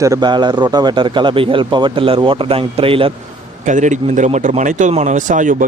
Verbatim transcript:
harvester, baler, rotavator, கலவைகள், power tiller, water tank, trailer, கதிரடி மிந்திரம் மற்றும் அனைத்து விதமான விவசாய